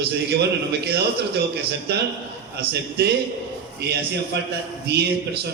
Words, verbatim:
Entonces dije, bueno, no me queda otra, tengo que aceptar, acepté, y hacían falta diez personas.